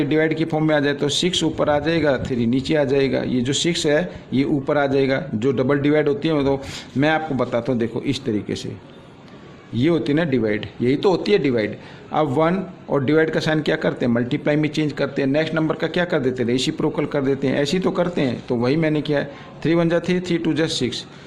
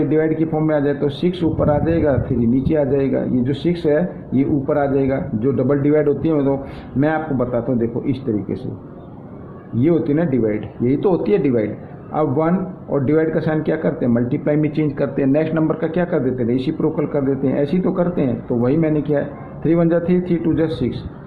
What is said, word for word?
Divide के form में आ जाए तो सिक्स ऊपर आ जाएगा, थ्री नीचे आ जाएगा। ये जो सिक्स है ये ऊपर आ जाएगा। जो डबल डिवाइड होती है तो मैं आपको बताता हूँ, देखो इस तरीके से ये होती है ना डिवाइड, यही तो होती है डिवाइड। अब वन और डिवाइड का साइन क्या करते हैं, मल्टीप्लाई में चेंज करते हैं, नेक्स्ट नंबर का क्या कर देते हैं, रेसिप्रोकल कर देते हैं, ऐसे ही तो करते हैं। तो वही मैंने किया है, थ्री वन जा थ्री, थ्री टू जा सिक्स,